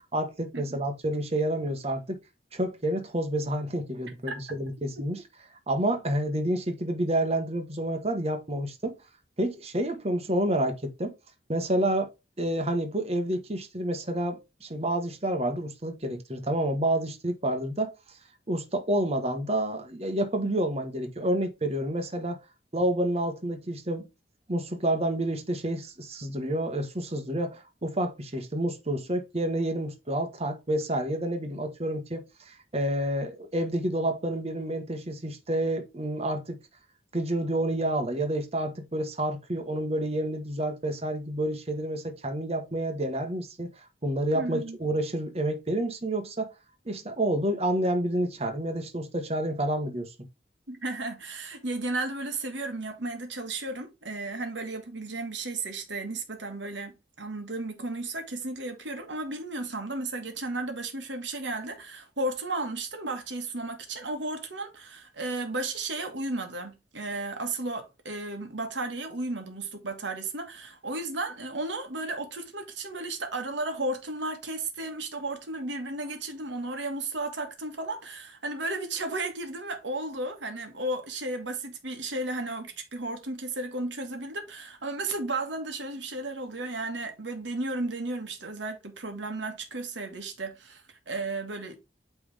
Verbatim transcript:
Atlet mesela atıyorum işe yaramıyorsa artık çöp yerine toz bezi haline geliyordu böyle şeylerin kesilmiş. Ama e, dediğin şekilde bir değerlendirme bu zamana kadar yapmamıştım. Peki şey yapıyor musun onu merak ettim. Mesela e, hani bu evdeki işleri mesela şimdi bazı işler vardır ustalık gerektirir tamam ama bazı işçilik vardır da usta olmadan da ya- yapabiliyor olman gerekiyor. Örnek veriyorum mesela lavabonun altındaki işte musluklardan biri işte şey sızdırıyor, e, su sızdırıyor. Ufak bir şey işte musluğu sök, yerine yeni musluğu al, tak vesaire. Ya da ne bileyim atıyorum ki e, evdeki dolapların birinin menteşesi işte m, artık gıcır diyor onu yağla ya da işte artık böyle sarkıyor onun böyle yerini düzelt vesaire gibi böyle şeyleri mesela kendin yapmaya dener misin? Bunları Hı yapmak hı. için uğraşır, emek verir misin yoksa işte oldu anlayan birini çağırayım ya da işte usta çağırayım falan mı diyorsun? Ya genelde böyle seviyorum, yapmaya da çalışıyorum. Ee, hani böyle yapabileceğim bir şeyse, işte nispeten böyle anladığım bir konuysa kesinlikle yapıyorum. Ama bilmiyorsam da, mesela geçenlerde başıma şöyle bir şey geldi. Hortum almıştım bahçeyi sulamak için. O hortumun e, başı şeye uymadı. E, asıl o e, bataryaya uymadı, musluk bataryasına. O yüzden e, onu böyle oturtmak için böyle işte aralara hortumlar kestim. İşte hortumu birbirine geçirdim. Onu oraya musluğa taktım falan. Hani böyle bir çabaya girdim ve oldu. Hani o şeye basit bir şeyle, hani o küçük bir hortum keserek onu çözebildim. Ama mesela bazen de şöyle bir şeyler oluyor. Yani böyle deniyorum deniyorum, işte özellikle problemler çıkıyorsa evde, işte e, böyle